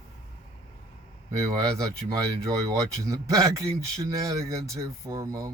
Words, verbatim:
Anyway, I thought you might enjoy watching the backing shenanigans here for a moment.